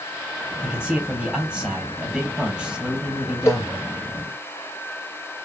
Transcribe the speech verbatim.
You can see it from the outside, a big punch slowly moving downward.